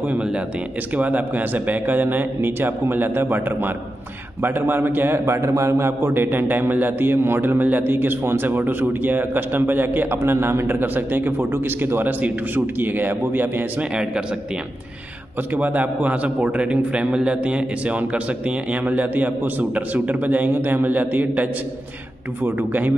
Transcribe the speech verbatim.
में मिल जाते हैं। इसके बाद आपको यहाँ से बैक आ जाना है, नीचे आपको मिल जाता है वाटर मार्क। वाटर मार्क में क्या है, वाटर मार्क में आपको डेट एंड टाइम मिल जाती है, मॉडल मिल जाती है, किस फ़ोन से फ़ोटो शूट किया है, कस्टम पे जाके अपना नाम एंटर कर सकते हैं कि फ़ोटो किसके द्वारा शूट किया गया है, वो भी आप यहाँ इसमें ऐड कर सकते हैं। उसके बाद आपको यहाँ से पोर्ट्रेटिंग फ्रेम मिल जाती हैं, इसे ऑन कर सकते हैं। यहाँ मिल जाती है आपको शूटर, शूटर पर जाएंगे तो यहाँ मिल जाती है टच टू फोटो, कहीं